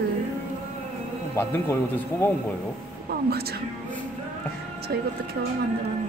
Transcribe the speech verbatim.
네. 만든 거예요? 어디서 뽑아온 거예요? 뽑아온 거죠. 저 이것도 겨우 만들었는데.